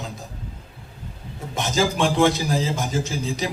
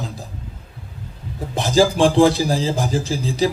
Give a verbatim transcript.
भाजप महत्वाचे नाहीये, भाजपचे नेते